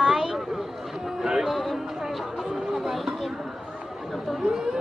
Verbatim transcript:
I